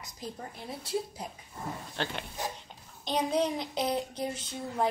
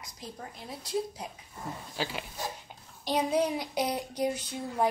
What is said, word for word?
paper and a toothpick. Okay. And then it gives you like